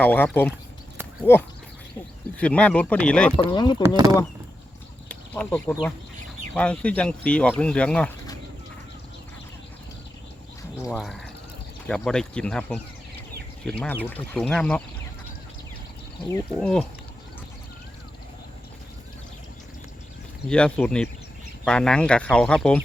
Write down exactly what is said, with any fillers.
เขาครับผมโอ้ขึ้นมาลดพอดีเลยตัวนี้นี่ตัวนี้ดูว่านปรากฏว่าว่าคือยังสีออกเหลืองๆเนาะว้าเกือบบ่ได้กินครับผมขึ้นมาลดตัวงามเนาะโอ้โหเยี่ยสุดนี่ปลาหนังกับเขาครับผม